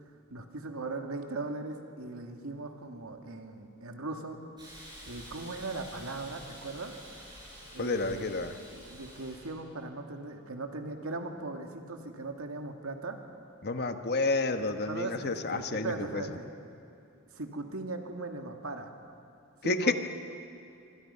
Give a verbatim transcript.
nos quiso cobrar veinte dólares y le dijimos como en, en ruso, eh, ¿cómo era la palabra? ¿Te acuerdas? ¿Cuál era? ¿De qué era? De que decíamos para no tener, que no tenía, que éramos pobrecitos y que no teníamos plata. No me acuerdo, también hace, hace años que fue eso. Sicutiña como en Emapara. ¿Qué, qué?